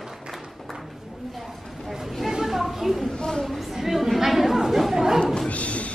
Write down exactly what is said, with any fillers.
You guys look all cute and close. I know.